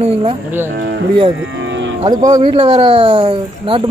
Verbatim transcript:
முடியாது. அது போக வீட்டில் வேற நாட்டு